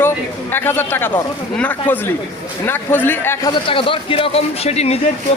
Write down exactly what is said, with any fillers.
এক হাজার টাকা দর। নাক ফজলি নাক ফজলি এক হাজার টাকা দর। কিরকম সেটি নিজের